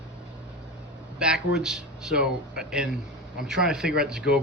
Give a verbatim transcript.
backwards. So, and I'm trying to figure out this GoPro